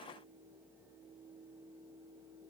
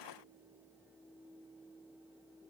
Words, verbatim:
(no speech)